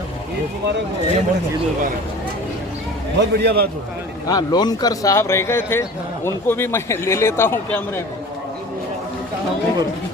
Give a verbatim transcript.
बहुत बढ़िया बात हो। हाँ, लोनकर साहब रह गए थे, उनको भी मैं ले लेता हूँ कैमरे में।